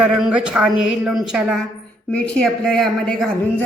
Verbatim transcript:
रंग छान येईल लोणच्याला. मीठ ही आपल्या यामध्ये घालून